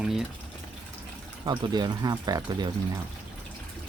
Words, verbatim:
ตรงนี้เข้าตัวเดียวห้าแปดตัวเดียวนี่นะครับ